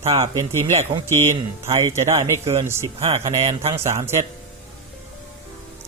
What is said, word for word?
ถ้าเป็นทีมแรกของจีนไทยจะได้ไม่เกินสิบห้าคะแนนทั้งสามเซต